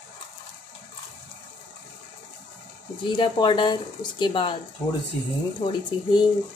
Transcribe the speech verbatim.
जीरा पाउडर, उसके बाद थोड़ी सी हींग थोड़ी सी हींग